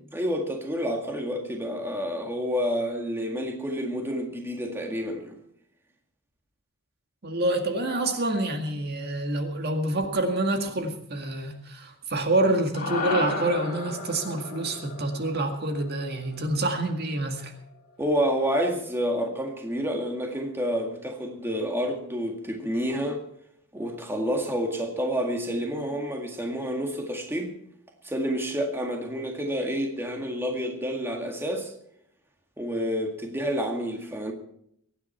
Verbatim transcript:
أيوه التطوير العقاري دلوقتي بقى هو اللي مالي كل المدن الجديدة تقريبا يعني. والله طب انا اصلا يعني آه، لو لو بفكر ان انا ادخل في آه، في حوار التطوير العقاري او ان انا استثمر فلوس في التطوير العقاري ده، يعني تنصحني بايه مثلا؟ هو هو عايز أرقام كبيرة لأنك أنت بتاخد أرض وبتبنيها وتخلصها وتشطبها، بيسلموها هم بيسموها نص تشطيب. تسلم الشقة مدهونة كده، ايه الدهان الأبيض ده اللي على الأساس، وبتديها للعميل.